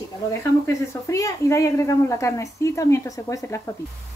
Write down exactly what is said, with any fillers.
Lo dejamos que se sofría y de ahí agregamos la carnecita mientras se cuecen las papitas.